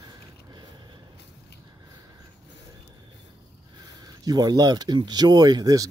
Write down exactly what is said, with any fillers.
You are loved. Enjoy this